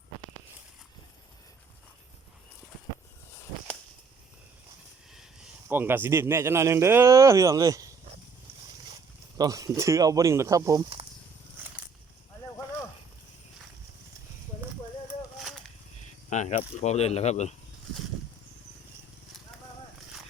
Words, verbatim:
กล่องกาสีดินแน่จังหน่อยนึงเด้อพี่น้องเลยก็ถือเอาบดิ่งนะครับผมอ่าครับพอเดินแล้วครับ